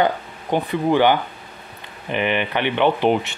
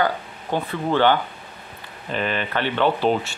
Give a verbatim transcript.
configurar, é, calibrar o touch.